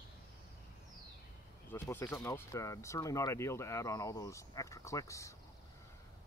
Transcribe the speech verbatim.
Was I supposed to say something else? Uh, certainly not ideal to add on all those extra clicks